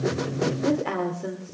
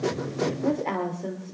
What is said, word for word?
This Allison's